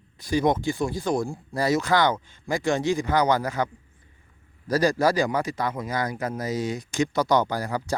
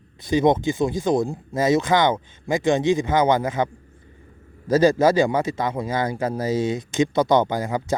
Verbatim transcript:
สี่สิบหกจุดศูนย์จุดศูนย์ ในอายุข้าวไม่เกินยี่สิบห้าวันนะครับแล้วเดี๋ยวแล้วเดี๋ยวมาติดตามผลงานกันในคลิปต่อๆไปนะครับจะ